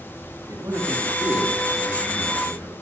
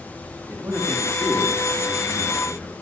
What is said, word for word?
It would have been cruel.